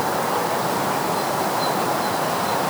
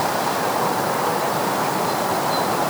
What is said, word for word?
(no speech)